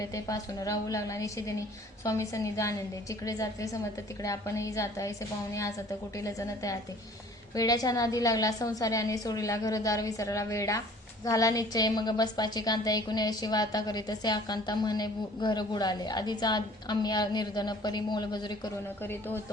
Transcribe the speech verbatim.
ते पासून राहू लागला निशिदिनी स्वामी सन्निध आनंदे जिकडे जाते समर्थ तिकडे आपणही जाता ऐसे पाहुणे हसत कुटील जण तयाते वेड्याच्या नादी लागला संसारी आणि सोडीला घरदार विसरला वेडा झाला निश्चय मग बसपाची कांता ऐकून अशी वार्ता करीत असे आकांता म्हणे घर बुडाले आधीचा आम्ही निर्धन परी मोलमजुरी करून करीत होतो